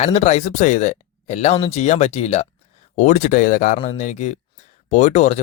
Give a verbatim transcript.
ഞാനിന്ന് ട്രൈസിപ്സ് ചെയ്തേ, എല്ലാം ഒന്നും ചെയ്യാൻ പറ്റിയില്ല, ഓടിച്ചിട്ട് ചെയ്തേ. കാരണം ഇന്ന് എനിക്ക് പോയിട്ട് കുറച്ച്